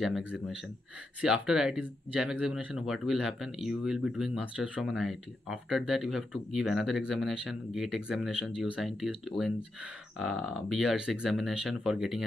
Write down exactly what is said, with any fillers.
jam examination. See, after I I T jam examination, what will happen? You will be doing masters from an I I T. After that, you have to give another examination, GATE examination, geoscientist, uh, B R S examination for getting